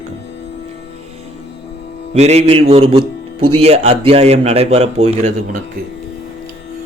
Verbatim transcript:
விரைவில் ஒரு புதிய அத்தியாயம் நடைபெறப் போகிறது உனக்கு.